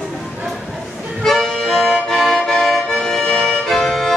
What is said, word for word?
(no speech)